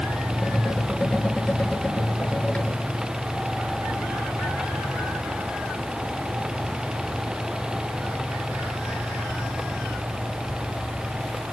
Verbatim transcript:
(no speech)